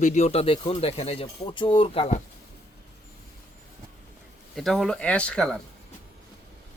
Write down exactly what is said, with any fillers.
ভিডিওটা দেখুন, দেখেন এই যে প্রচুর কালার। এটা হলো অ্যাশ কালার,